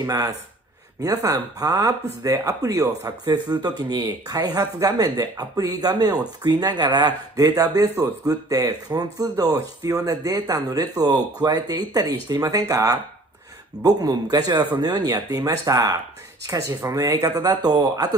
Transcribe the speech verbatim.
ます。皆さん、パワーアップスでアプリを作成するときに、開発画面でアプリ画面を作りながらデータベースを作って、その都度必要なデータの列を加えていったりしていませんか？僕も昔はそのようにやっていました。しかしそのやり方だと、後